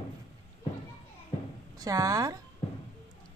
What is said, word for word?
चार